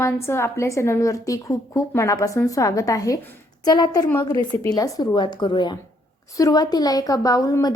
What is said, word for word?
सर्वांचं आपल्या चॅनलवरती खूप खूप मनापासून स्वागत आहे। चला तर मग रेसिपीला सुरुवात करूया। सुरुवातीला एका बाउलमध्ये